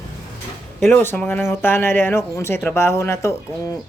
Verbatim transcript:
Hello sa mga nangutana di ano kung unsay trabaho na to, kung